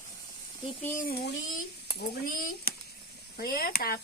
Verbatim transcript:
tiffin মুড়ি ঘুগনি হয়ে তারপর